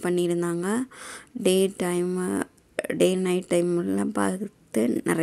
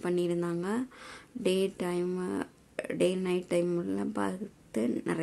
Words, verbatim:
பண்ணியிருந்தாங்க. டே time day night டைம்லாம் பார்த்து நிறைய